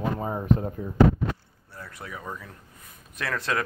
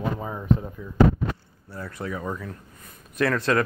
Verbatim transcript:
One wire setup here that actually got working. Standard setup